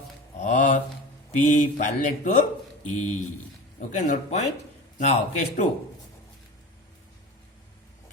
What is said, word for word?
or P parallel to E. Okay, note point. Now, case two.